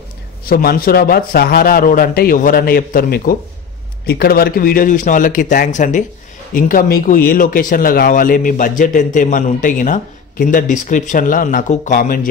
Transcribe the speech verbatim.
So Mansoorabad Sahara road అంటే ఎవరన్నా చెప్తారు మీకు. ఇక్కడ వరకు వీడియో చూసిన వాళ్ళకి థ్యాంక్స్ అండి. ఇంకా మీకు ఏ లొకేషన్లో కావాలి, మీ బడ్జెట్ ఎంత ఏమన్నా ఉంటే కింద డిస్క్రిప్షన్లో నాకు కామెంట్